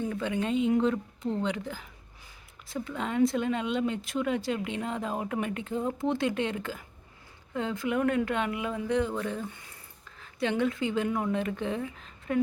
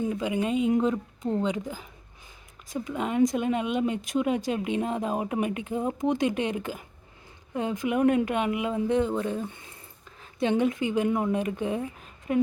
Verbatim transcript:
இங்கே பாருங்கள், இங்கே ஒரு பூ வருது. ஸோ பிளான்ஸ் எல்லாம் நல்லா மெச்சூர் ஆச்சு அப்படின்னா அது ஆட்டோமேட்டிக்காக பூத்திட்டே இருக்குது. ஃபிலோடென்ட்ரானில் வந்து ஒரு ஜங்கல் ஃபீவர்னு ஒன்று இருக்குது.